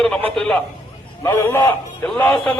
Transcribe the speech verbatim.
ನಮ್ಮ ಹತ್ರ ಇಲ್ಲ. ನಾವೆಲ್ಲ ಎಲ್ಲಾ ಸಂಘ